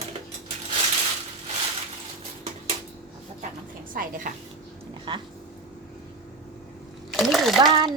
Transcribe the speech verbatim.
ก็ตักน้ำแข็งใส่เลยค่ะนะคะอันนี้อยู่บ้าน